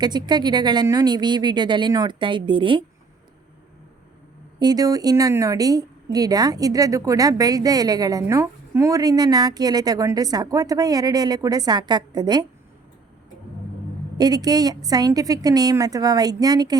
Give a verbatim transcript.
ಚಿಕ್ಕ ಚಿಕ್ಕ ಗಿಡಗಳನ್ನು ನೀವು ಈ ವಿಡಿಯೋದಲ್ಲಿ ನೋಡ್ತಾ ಇದ್ದೀರಿ. ಇದು ಇನ್ನೊಂದು ನೋಡಿ ಗಿಡ, ಇದರದ್ದು ಕೂಡ ಬೆಳೆದ ಎಲೆಗಳನ್ನು ಮೂರರಿಂದ ನಾಲ್ಕು ಎಲೆ ತಗೊಂಡ್ರೆ ಸಾಕು, ಅಥವಾ ಎರಡು ಎಲೆ ಕೂಡ ಸಾಕಾಗ್ತದೆ. ಇದಕ್ಕೆ ಸೈಂಟಿಫಿಕ್ ನೇಮ್ ಅಥವಾ ವೈಜ್ಞಾನಿಕ